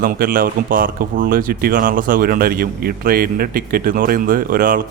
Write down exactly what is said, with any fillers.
നമുക്ക് എല്ലാവർക്കും park full ചുറ്റി കാണാനുള്ള സൗകര്യം ഉണ്ടായിരിക്കും. ഈ ട്രെയിനിൻ്റെ ടിക്കറ്റ് എന്ന് പറയുന്നത് ഒരാൾക്ക്